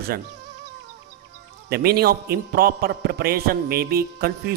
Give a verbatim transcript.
The meaning of improper preparation may be confused.